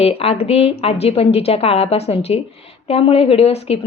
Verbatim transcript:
अगदी आजी पणजीच्या काळापासूनची, त्यामुळे व्हिडिओ स्किप